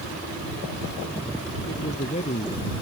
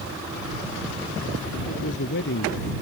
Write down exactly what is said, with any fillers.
There's the wedding.